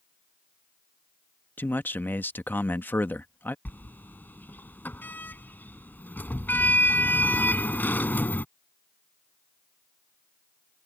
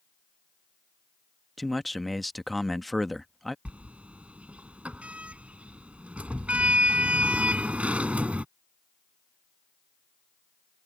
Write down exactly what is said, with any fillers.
Too much amazed to comment further. I